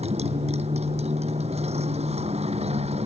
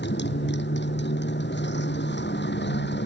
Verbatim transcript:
(no speech)